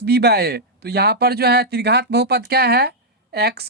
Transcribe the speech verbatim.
B bye ए। तो यहाँ पर जो है त्रिघात बहुपद क्या है, एक्स